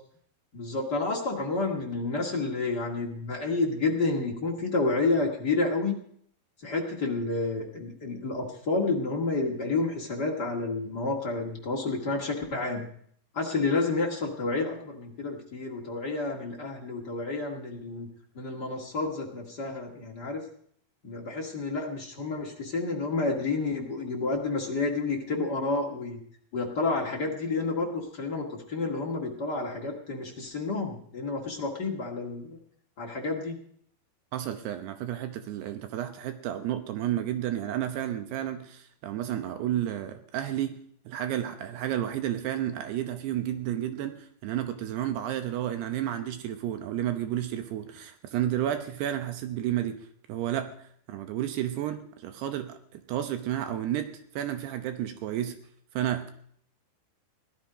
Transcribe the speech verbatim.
بالضبط، أنا أصلًا عمومًا من الناس اللي يعني بأيّد جدًا إن يكون في توعية كبيرة أوي في حتّة ال ال ال الأطفال إن هم يبقى ليهم حسابات على المواقع التواصل الاجتماعي بشكل عام، حاسس إن لازم يحصل توعية أكبر من كده بكتير، وتوعية من الأهل، وتوعية من ال من المنصات ذات نفسها، يعني عارف ب باحس إن لأ مش هم مش في سِن إن هم قادرين يبقوا يبقوا قد المسؤولية دي ويكتبوا آراء وي ويطّلعوا على الحاجات دي، لإن برضه خلّينا متفقين اللي هم بيطّلعوا على حاجات مش في سِنّهم، لإن ما فيش رقيب على ال على الحاجات دي. حصل فعلًا، على فكرة حتّة ال أنت فتحت حتّة أو نقطة مهمة جدًا، يعني أنا فعلًا، فعلًا لو مثلًا أقول أهلي الحاجة الح الحاجة الوحيدة اللي فعلًا أأيّدها فيهم جدًا، جدًا، إن أنا كنت زمان باعيّط اللي هو إن أنا ليه ما عنديش تليفون أو ليه ما بيجيبوليش تليفون، بس أنا دلوقتي فعلًا حسّيت بالقيمة دي، اللي هو لأ، أنا ما جابوليش تليفون عشان خاطر التواصل الاجتماعي أو النت فعلًا فيه حاجات مش كويسة، فأنا